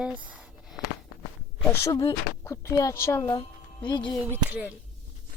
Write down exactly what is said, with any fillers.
Ya şu bir kutuyu açalım. Videoyu bitirelim.